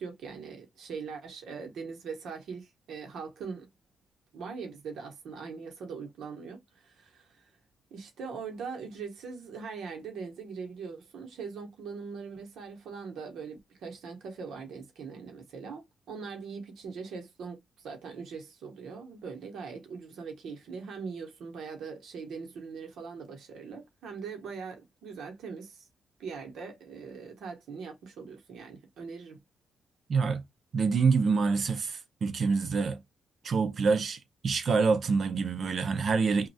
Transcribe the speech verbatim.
yok yani şeyler e, deniz ve sahil e, halkın var ya bizde de aslında aynı yasa da uygulanmıyor. İşte orada ücretsiz her yerde denize girebiliyorsun. Şezlong kullanımları vesaire falan da böyle birkaç tane kafe var deniz kenarında mesela. Onlar da yiyip içince şezlong zaten ücretsiz oluyor. Böyle gayet ucuza ve keyifli. Hem yiyorsun bayağı da şey deniz ürünleri falan da başarılı. Hem de bayağı güzel temiz bir yerde e, tatilini yapmış oluyorsun yani. Öneririm. Ya dediğin gibi maalesef ülkemizde çoğu plaj işgal altında gibi böyle hani her yere